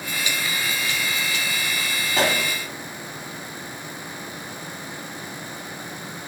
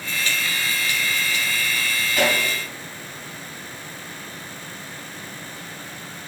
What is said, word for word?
(no speech)